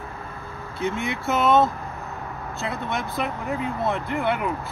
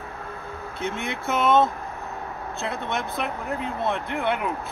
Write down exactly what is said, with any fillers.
Give me a call. Check out the website, whatever you want to do. I don't